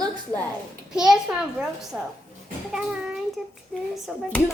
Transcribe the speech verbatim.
looks like. P S from Broxo. I got mine.